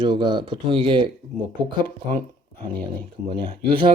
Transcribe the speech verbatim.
가 보통 이게 뭐 복합 광 아니 아니 그 뭐냐 유사